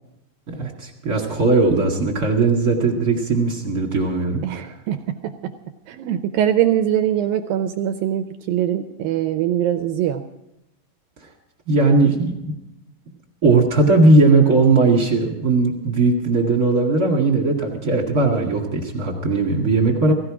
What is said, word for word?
Evet. Biraz kolay oldu aslında. Karadeniz'i zaten direkt silmişsindir diye umuyorum. Karadenizlerin yemek konusunda senin fikirlerin e, beni biraz üzüyor. Yani ortada bir yemek olmayışı bunun büyük bir nedeni olabilir ama yine de tabii ki evet var var yok değil. Şimdi hakkını yemeyeyim. Bir yemek var